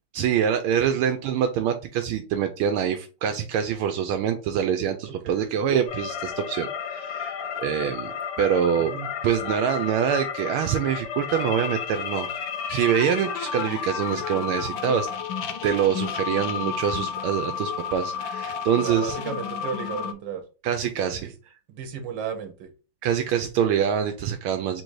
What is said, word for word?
Sí, era- eres lento en matemáticas y te metían ahí f- casi, casi forzosamente. O sea, le decían a tus papás de que, oye, pues está esta opción. Eh, pero, pues no era, no era de que, ah, se me dificulta, me voy a meter. No. Si veían en tus calificaciones que lo necesitabas, te lo sugerían mucho a, sus, a, a tus papás. O sea, Entonces, básicamente te obligaron a entrar casi, casi, dis- disimuladamente. casi, casi te obligaban y te sacaban más